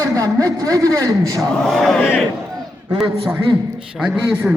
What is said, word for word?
Mutlu edilelim inşallah. Evet, sahih. Hadisun